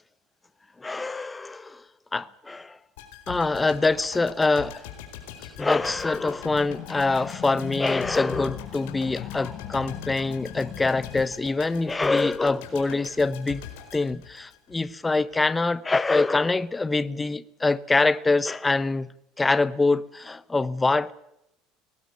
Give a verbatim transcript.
Uh, uh, uh, that's uh, uh, that's a tough one uh, for me. It's a good to be a complying uh, characters, even if the uh, police a big thing. If I cannot uh, connect with the uh, characters and care about uh, what